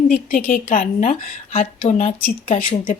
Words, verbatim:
দিক থেকে কান্না, আর্তনাদ, চিৎকার শুনতে